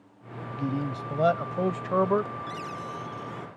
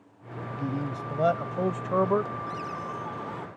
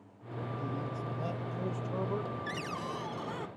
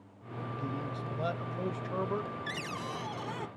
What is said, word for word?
Use flat approach turbine.